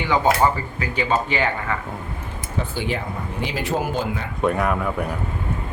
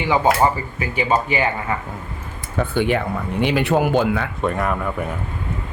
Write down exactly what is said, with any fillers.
เราบอกว่าเป็นเป็นเกียร์บ็อกแยกนะครับก็คือแยกออกมาอย่างนี้เป็นช่วงบนนะสวยงามนะครับสวยงาม